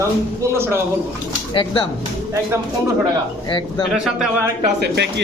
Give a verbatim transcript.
দাম পনেরোশো টাকা বলবো। একদম একদম পনেরোশো টাকা একদম। এটার সাথে আবার আরেকটা আছে প্যাকেজ।